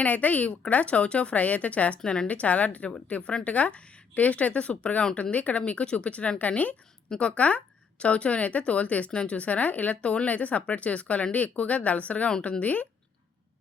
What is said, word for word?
నేనైతే ఇక్కడ chow chow fry అయితే చేస్తున్నానండి. చాలా డిఫరెంట్గా టేస్ట్ అయితే సూపర్గా ఉంటుంది. ఇక్కడ మీకు చూపించడానికని ఇంకొక చౌచౌని అయితే తోలు తీస్తున్నాను చూసారా. ఇలా తోలుని అయితే సపరేట్ చేసుకోవాలండి, ఎక్కువగా దళసరిగా ఉంటుంది.